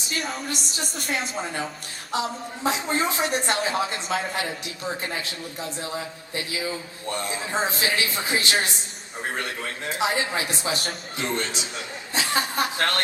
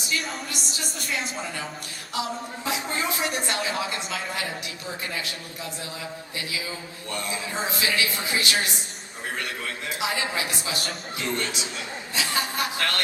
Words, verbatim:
You know, just, just the fans want to know. Um, Mike, were you afraid that Sally Hawkins might have had a deeper connection with Godzilla than you? Wow. Given her affinity for creatures. Are we really going there? I didn't write this question. Do it. Sally